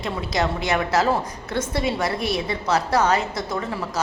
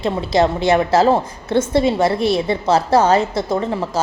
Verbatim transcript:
முடிக்க முடியாவிட்டாலும் கிறிஸ்துவின் வருகையை எதிர்பார்த்து ஆயத்தத்தோடு நம்ம